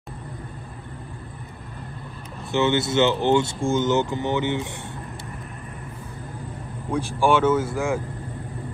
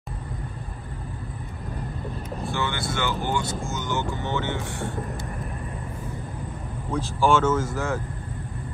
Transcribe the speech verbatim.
So this is an old school locomotive. Which auto is that?